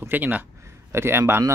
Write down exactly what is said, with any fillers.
không chết như nào. Đấy thì em bán